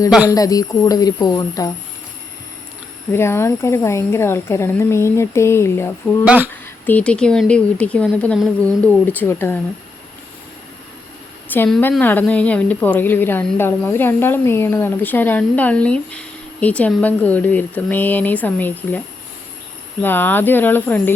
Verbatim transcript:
വീടുകളുടെ അതിൽ കൂടെ ഇവർ പോകും കേട്ടോ. ഇവർ ആൾക്കാർ ഭയങ്കര ആൾക്കാരാണ്. ഇന്ന് മേഞ്ഞിട്ടേ ഇല്ല. ഫുൾ തീറ്റയ്ക്ക് വേണ്ടി വീട്ടിലേക്ക് വന്നപ്പോൾ നമ്മൾ വീണ്ടും ഓടിച്ചു വിട്ടതാണ്. ചെമ്പൻ നടന്നു കഴിഞ്ഞാൽ അവൻ്റെ പുറകിൽ ഇവർ രണ്ടാളും അവർ രണ്ടാളും മേയണതാണ്. പക്ഷെ ആ രണ്ടാളിനെയും ഈ ചെമ്പൻ കേട് വരുത്തും, മേയാനേ സമ്മതിക്കില്ല. അത് ആദ്യം ഒരാൾ ഫ്രണ്ടിൽ